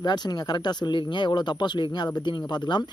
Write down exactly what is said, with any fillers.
Words நீங்கள் கரெக்டாக சொல்லியிருக்கீங்க, எவ்வளோ தப்பாக சொல்லியிருக்கீங்க, அதை பற்றி நீங்கள் பார்த்துக்கலாம்.